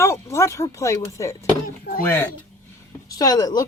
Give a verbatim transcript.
Don't let her play with it. Quit. So that look